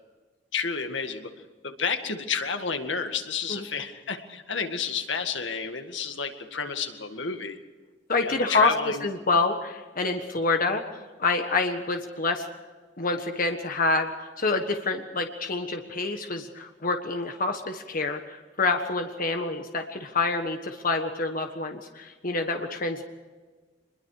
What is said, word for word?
Truly amazing. But but back to the traveling nurse. This is a Mhm. fa I think this is fascinating. I mean, this is like the premise of a movie. So I You know, did the hospice traveling as well, and in Florida, I I was blessed once again to have so a different, like, change of pace was working hospice care for affluent families that could hire me to fly with their loved ones, you know, that were trans